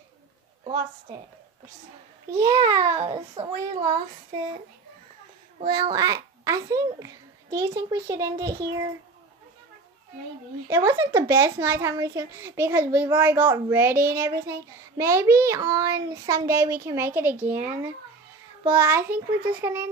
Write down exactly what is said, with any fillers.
lost it. Yeah, so we lost it. Well, I I think, do you think we should end it here? Maybe. It wasn't the best nighttime routine because we've already got ready and everything. Maybe on some day we can make it again. But I think we're just going to end